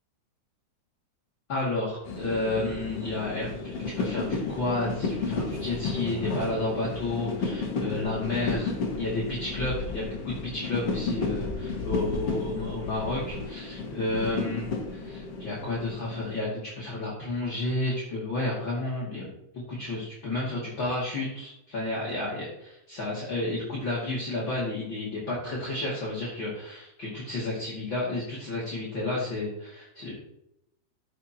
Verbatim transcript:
Alors, euh, il y a, tu peux faire du quad, tu peux faire du jet ski, des balades en bateau, euh, la mer. Il y a des beach clubs, il y a beaucoup de beach clubs aussi euh, au, au- au Maroc. Euh, il y a quoi d'autre à faire? Il y a- tu peux faire de la plongée, tu peux, ouais, vraiment, il y a beaucoup de choses. Tu peux même faire du parachute. Enfin, il y a, il y a- il y a- ça, ça- euh, et le coût de la vie aussi là-bas, il est, il est, il est pas très très cher. Ça veut dire que, que toutes ces activités-là, toutes ces activités-là, c'est,